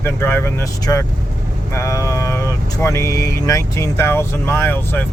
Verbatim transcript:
Been driving this truck uh, twenty, nineteen thousand miles. I've